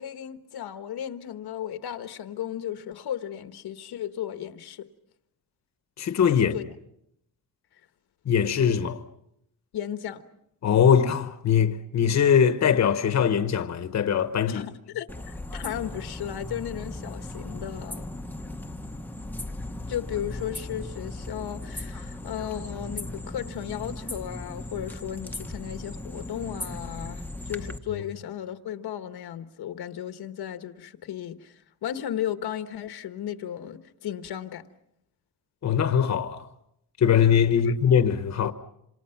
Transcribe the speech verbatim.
可以跟你讲，我练成的伟大的神功就是厚着脸皮去做演示。去做演做演示是什么？演讲。哦，呀你你是代表学校演讲吗？也代表班级？当然不是啦，就是那种小型的，就比如说是学校，呃，那个课程要求啊，或者说你去参加一些活动啊，就是做一个小小的汇报那样子。我感觉我现在就是可以完全没有刚一开始的那种紧张感。哦，那很好啊，就表示你你练得很好。